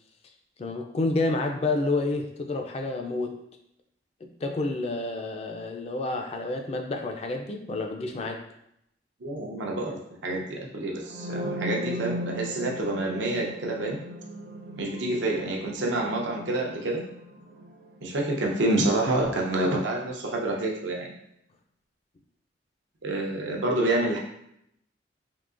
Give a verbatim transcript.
لما بتكون جاي معاك بقى اللي هو ايه تضرب حاجة موت، تاكل آه، اللي هو حلويات مذبح والحاجات دي، ولا ما بتجيش معاك؟ لا، ما انا بقرف من الحاجات دي، اكل ايه بس؟ الحاجات دي فاهم، بحس انها بتبقى مرميه كده فاهم. مش بتيجي فيا يعني. كنت سامع عن مطعم كده قبل كده، مش فاكر كان فين بصراحه. كان كنت عارف ناس صحابي راحت له يعني. آه برضه بيعمل